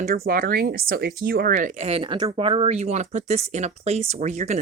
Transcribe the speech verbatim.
underwatering. So if you are a, an underwaterer, you want to put this in a place where you're going to